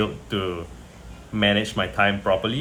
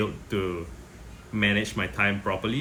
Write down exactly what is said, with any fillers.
to manage my time properly.